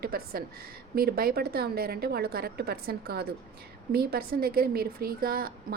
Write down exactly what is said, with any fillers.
Person. మీరు భయపడుతూ ఉండారంటే వాళ్ళు కరెక్ట్ పర్సన్ కాదు. మీ పర్సన్ దగ్గర మీరు ఫ్రీగా